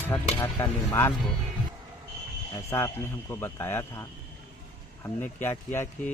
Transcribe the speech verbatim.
छठ घाट का निर्माण हो, ऐसा आपने हमको बताया था। हमने क्या किया कि